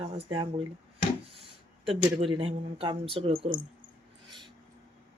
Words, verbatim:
वाजले आंघोळीला, तब्येत बरी नाही म्हणून काम सगळं करून.